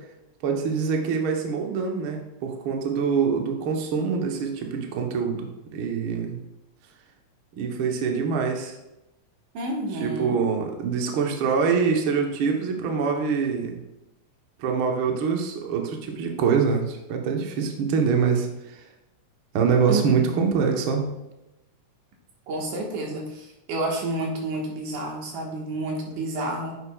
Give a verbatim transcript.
Pode-se dizer que vai se moldando, né? Por conta do, do consumo desse tipo de conteúdo. E influencia demais. Uhum. Tipo, desconstrói estereotipos e promove, promove outros, outro tipo de coisa. Tipo, é até difícil de entender, mas é um negócio muito complexo, ó. Com certeza. Eu acho muito, muito bizarro, sabe? Muito bizarro.